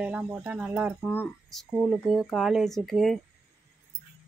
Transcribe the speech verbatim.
இதெல்லாம் போட்டால் நல்லாயிருக்கும். ஸ்கூலுக்கு, காலேஜுக்கு